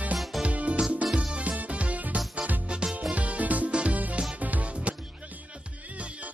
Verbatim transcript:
(no speech)